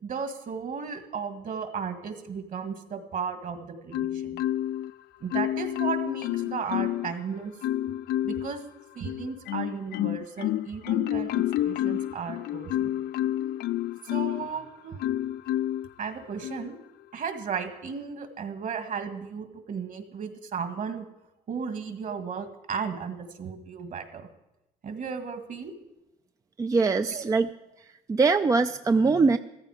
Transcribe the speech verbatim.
The soul of the artist becomes the part of the creation. That is what makes the art timeless, because feelings are universal even when expressions are personal. So, I have a question. Has writing ever helped you to connect with someone who read your work and understood you better? Have you ever feel? Yes, like there was a moment